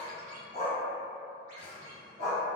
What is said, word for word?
(no speech)